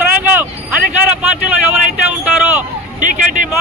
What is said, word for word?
అధికార పార్టీలో ఎవరైతే ఉంటారో టీకేటీ